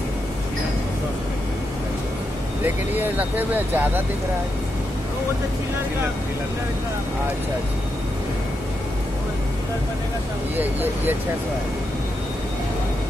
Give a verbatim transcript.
लेकिन ये रखे हुए ज्यादा दिख रहा है। वो तो चिलर का, चिलर का। अच्छा अच्छा, ये ये ये छह सौ है।